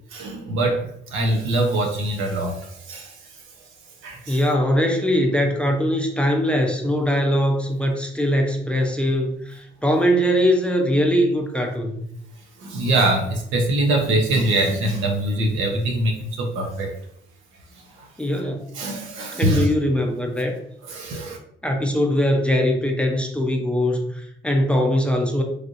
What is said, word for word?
but I love watching it a lot. Yeah, honestly, that cartoon is timeless. No dialogues, but still expressive. Tom and Jerry is a really good cartoon. Yeah, especially the facial reaction, the music, everything make it so perfect. Yeah. And do you remember that episode where Jerry pretends to be ghost and Tom is also